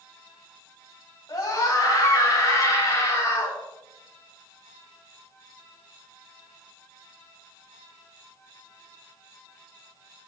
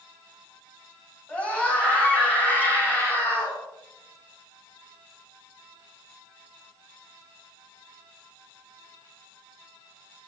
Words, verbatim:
(no speech)